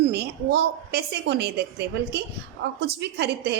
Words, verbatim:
में वो पैसे को नहीं देखते, बल्कि कुछ भी खरीदते हैं